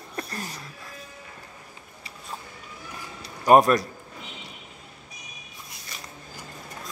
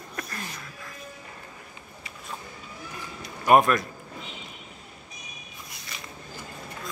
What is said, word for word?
Aferin.